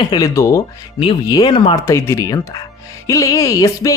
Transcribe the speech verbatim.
ಹೇಳಿದ್ದು ನೀವು ಏನು ಮಾಡ್ತಾ ಇದ್ದೀರಿ ಅಂತ. ಇಲ್ಲಿ ಎಸ್ ಬಿ ಐ